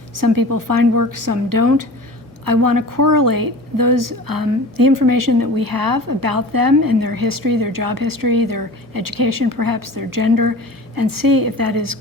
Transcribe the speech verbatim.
Some people find work, some don't. I want to correlate those, um, the information that we have about them and their history, their job history, their education perhaps, their gender, and see if that is